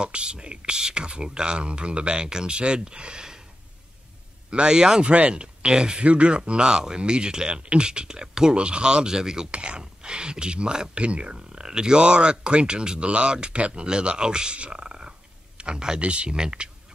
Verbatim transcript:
Fox Snake scuffled down from the bank and said, "My young friend, if you do not now immediately and instantly pull as hard as ever you can, it is my opinion that your acquaintance with the large patent leather ulster," and by this he meant